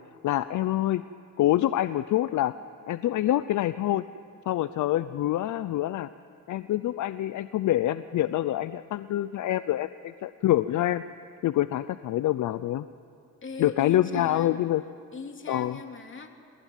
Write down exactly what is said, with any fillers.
là "Em ơi, cố giúp anh một chút là em giúp anh nốt cái này thôi." Xong rồi, trời ơi, hứa hứa là "Em cứ giúp anh đi, anh không để em thiệt đâu, rồi anh sẽ tăng lương cho em, rồi em anh sẽ thưởng cho em." Nhưng cuối tháng chả chả thấy đồng nào, thấy không? Ê, Được cái y lương cao chang, thôi chứ mà y ờ. chang nha má.